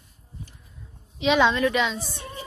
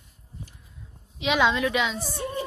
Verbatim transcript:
يلا اعملوا دانس.